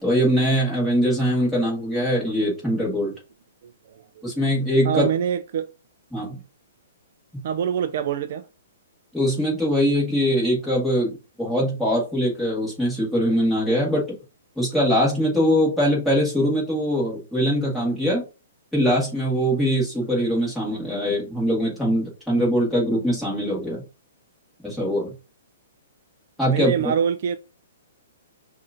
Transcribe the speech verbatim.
तो ये नए एवेंजर्स आए हैं, उनका नाम हो गया है ये थंडरबोल्ट। उसमें एक एक हाँ का। मैंने एक। हाँ। हाँ बोलो बोलो, क्या बोल रहे थे आप? तो उसमें तो वही है कि एक अब बहुत पावरफुल एक उसमें सुपर ह्यूमन आ गया है, बट उसका लास्ट में तो वो पहले पहले शुरू में तो वो विलन का काम किया, फिर लास्ट में वो भी सुपर हीरो में शामिल आए, हम लोग में थंडरबोल्ट का ग्रुप में शामिल हो गया। ऐसा हुआ। आप क्या। मैंने मार्वल की एक